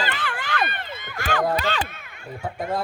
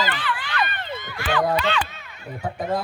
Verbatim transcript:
พัฒนา